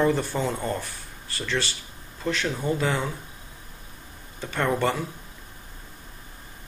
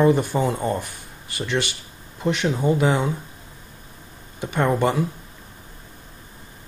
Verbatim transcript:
power the phone off. So just push and hold down the power button.